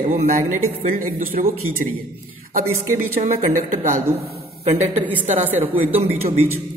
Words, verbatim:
वो magnetic field एक दूसरे को खींच रही है। अब इसके बीच में मैं कंडक्टर डाल दूं, कंडक्टर इस तरह से रखूं एकदम बीचों बीच,